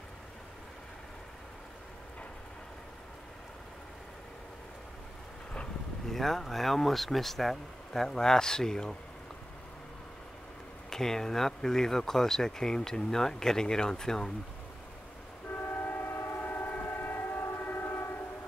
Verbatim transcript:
Yeah, I almost missed that, that last seal. Cannot believe how close I came to not getting it on film.